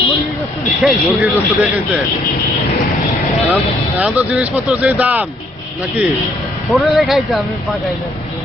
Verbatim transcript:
মুরগির গোস্ত দেখেছে এখন তো জিনিসপত্র যে দাম নাকি ফোনে খাইতে আমি পাকাই না